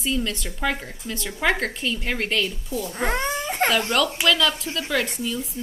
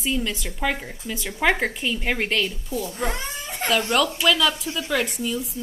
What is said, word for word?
see Mister Parker. Mister Parker came every day to pull a rope. The rope went up to the bird's nest.